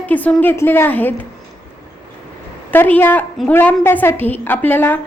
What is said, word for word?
किसून घेतलेल्या आहेत. तर या गुळांब्यासाठी आपल्याला